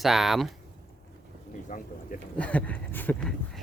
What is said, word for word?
สาม